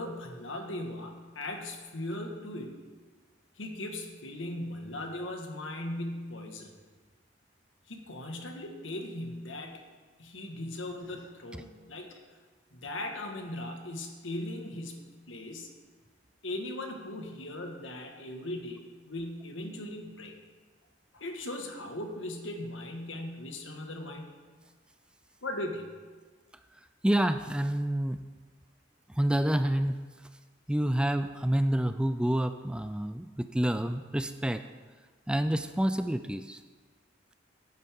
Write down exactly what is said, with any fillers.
Bhalladeva adds fuel to it. He keeps filling Bhalladeva's mind with poison. He constantly tells him that he deserved the throne. Like that Amindra is stealing his place. Anyone who hears that every day will eventually break. It shows how a twisted mind can twist another mind. What do you think? Yeah, and on the other hand, you have Amendra who grow up uh, with love, respect, and responsibilities.